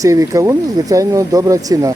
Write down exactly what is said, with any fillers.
Циві кавун, звичайно, добра ціна.